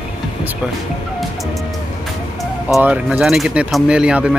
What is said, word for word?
इस पर, और न जाने कितने थंबनेल यहाँ पे